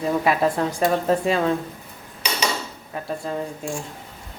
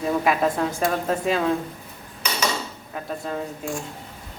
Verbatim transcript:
যেমন কাঁটা চামচটা করতেছি, আমার কাঁটা চামচ দিয়ে